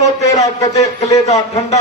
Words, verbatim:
तेरा कदे कले दा ठंडा